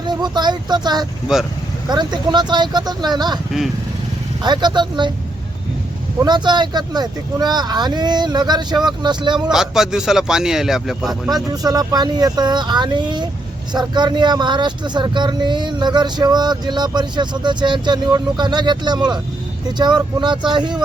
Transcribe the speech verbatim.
कारणीभूत आयुक्तच आहेत. बर कारण ते कुणाचं ऐकतच नाही ना, ऐकतच नाही, कुणाचं ऐकत नाही ते कुणा. आणि नगरसेवक नसल्यामुळे पाच पाच दिवसाला पाणी यायला आपल्या पाच पाच दिवसाला पाणी येतं. आणि सरकारने, या महाराष्ट्र सरकारने नगरसेवक जिल्हा परिषद सदस्य यांच्या निवडणुका न घेतल्यामुळं तिच्यावर कुणाचाही